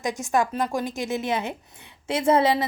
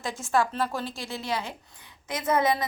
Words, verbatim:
त्याची स्थापना कोणी केलेली आहे ते झाल्यानंतर